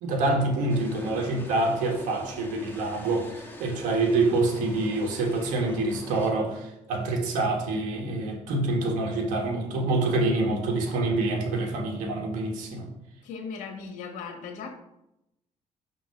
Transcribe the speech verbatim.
da tanti punti intorno alla città ti affacci e vedi il lago e c'hai dei posti di osservazione, di ristoro attrezzati, e tutto intorno alla città, molto, molto carini e molto disponibili anche per le famiglie, vanno benissimo. Che meraviglia, guarda, già